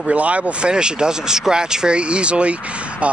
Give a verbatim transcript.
Reliable finish. It doesn't scratch very easily. Uh,